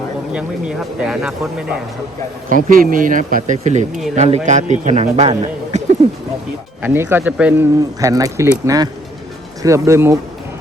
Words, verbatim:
ผมยังไม่มีครับแต่อนาคตไม่แน่ครับของพี่มีนะปัตเตฟิลิปนาฬิกาติดผนังบ้านอันนี้ก็จะเป็นแผ่นอะคริลิกนะเคลือบด้วยมุก